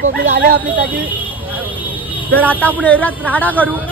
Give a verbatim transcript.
Public आले आपली त्याची. तर आता आपण एरियात राडा करू.